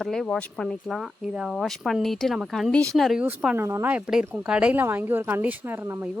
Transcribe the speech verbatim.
வாட்டர்லேயே wash பண்ணிக்கலாம். இதை wash பண்ணிவிட்டு நம்ம கண்டிஷ்னர் யூஸ் பண்ணணுன்னா எப்படி இருக்கும், கடையில் வாங்கி ஒரு கண்டிஷ்னர் நம்ம யூஸ்